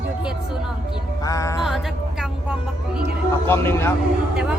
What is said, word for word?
หยุดเห็ดซูน้องกินก็จะกำกองบักกองนี้กันเลยเอากองหนึ่งแล้วแต่ว่า